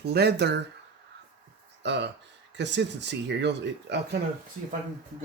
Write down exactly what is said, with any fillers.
leather uh, consistency here. You'll, it, I'll kind of see if I can